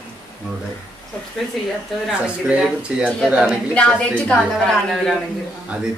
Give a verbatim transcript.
subscribe ചെയ്യാത്തവരാണെങ്കിൽ ആദ്യമായിട്ട്